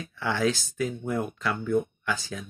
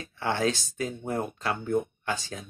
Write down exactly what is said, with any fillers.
a este nuevo cambio hacia